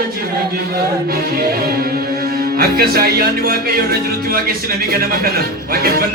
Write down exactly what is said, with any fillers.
Akka saayyaanni Waaqayyoo irra jirutti waaqessi namni ganama kana waaqeffannaa